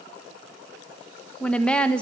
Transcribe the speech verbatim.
When a man is